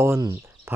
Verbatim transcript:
ต้นพ